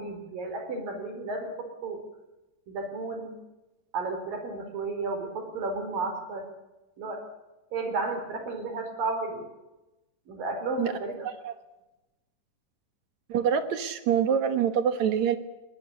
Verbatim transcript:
يعني الأكل المغربي ده بيحطّوا زيتون على الفراخ المشوية وبيحطّوا ليمون معصفر، اللي هو إيه يا جدعان الفراخ اللي ما لهاش طعم دي؟ بيبقى أكلهم لأ غريب أوي. ما جرّبتش موضوع المطابخ اللي هي